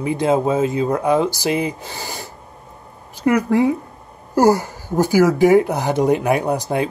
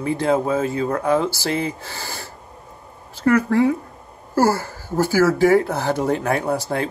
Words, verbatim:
media while you were out, say, excuse me, with your date. I had a late night last night.